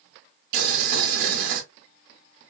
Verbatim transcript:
(no speech)